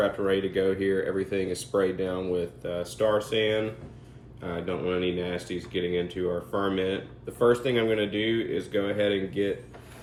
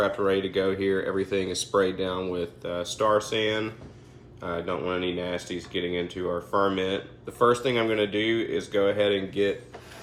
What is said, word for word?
Wrapped ready to go here. Everything is sprayed down with uh, Star San. I uh, don't want any nasties getting into our ferment. The first thing I'm going to do is go ahead and get